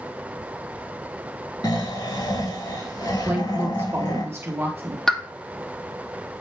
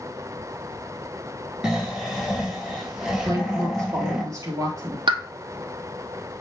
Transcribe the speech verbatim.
Complaint looks for Mister Watson.